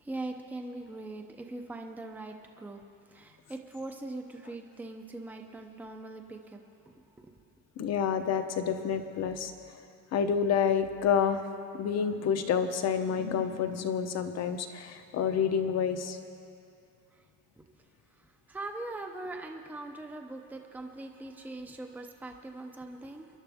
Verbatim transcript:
Yeah, it can be great if you find the right group. It forces you to read things you might not normally pick up. Yeah, that's a definite plus. I do like uh, being pushed outside my comfort zone sometimes, uh, reading wise. Have you ever encountered a book that completely changed your perspective on something?